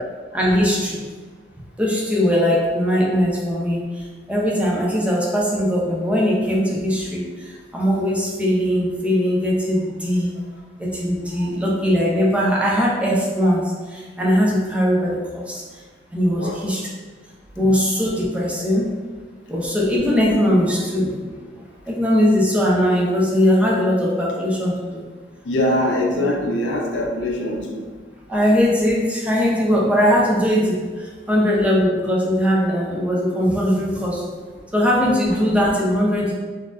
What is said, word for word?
and history. Those two were like nightmares for me. Every time, at least I was passing government, but when it came to history, I'm always failing, failing, getting D, getting D. Luckily, I never, I had F once, and I had to carry by the course, and it was history. It was so depressing. It was so, even economics too. Economics is so annoying because you had a lot of calculation to do. Yeah, exactly. It has calculation too. I hate it. I hate it, but but I had to do it one hundred level because it had uh, it was a compulsory course. So having to do that in one hundred